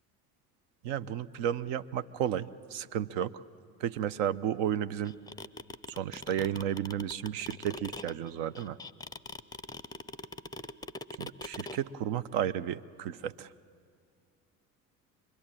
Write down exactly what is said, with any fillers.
Yani bunun planını yapmak kolay, sıkıntı yok. Peki mesela bu oyunu bizim sonuçta yayınlayabilmemiz için bir şirkete ihtiyacımız var değil mi? Şimdi şirket kurmak da ayrı bir külfet.